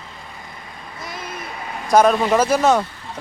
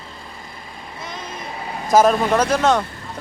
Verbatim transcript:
চারার রোপণ করার জন্য